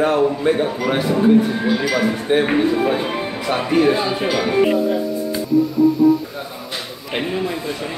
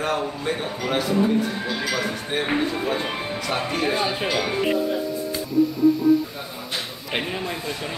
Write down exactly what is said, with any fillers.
Era un mega curaj să cânti împotriva sistemului, să faci satire și nu știu. Pe mine mă impresionează